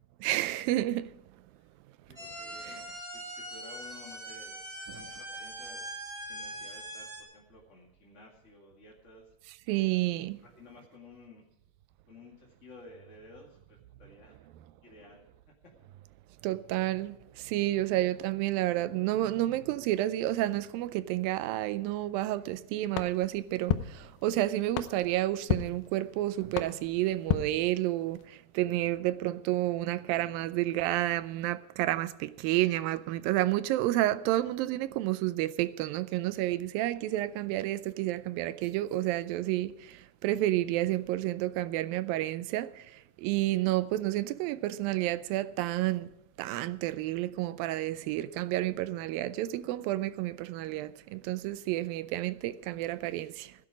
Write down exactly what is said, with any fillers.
Sí, porque si, si pudiera uno, no sé, cambiar la apariencia sin necesidad de estar, por ejemplo, con gimnasio, dietas, Sí, así nomás con un, con un chasquido de, de dedos, pues estaría ideal. total. Sí, o sea, yo también, la verdad, no, no me considero así, o sea, no es como que tenga, ay, no, baja autoestima o algo así, pero, o sea, sí me gustaría ush, tener un cuerpo súper así de modelo, tener de pronto una cara más delgada, una cara más pequeña, más bonita, o sea, mucho, o sea, todo el mundo tiene como sus defectos, ¿no? Que uno se ve y dice, ay, quisiera cambiar esto, quisiera cambiar aquello, o sea, yo sí preferiría cien por ciento cambiar mi apariencia. Y no, pues no siento que mi personalidad sea tan, tan terrible como para decidir cambiar mi personalidad. Yo estoy conforme con mi personalidad. Entonces, sí, definitivamente cambiar apariencia.